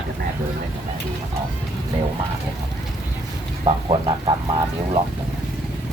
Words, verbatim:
แม่เดินเลยแม่ดูมันออกเร็วมากเลยครับบางคนนะกำมานิ้วล็อก